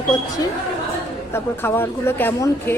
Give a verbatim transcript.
করছি, তারপর খাবারগুলো কেমন খেয়ে